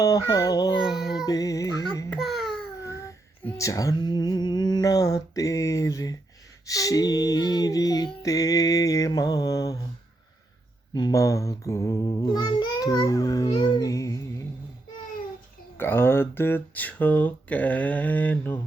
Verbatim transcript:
হবে জান্নাতের সিঁড়িতে মা মাগো তুমি কাঁদছো কেন?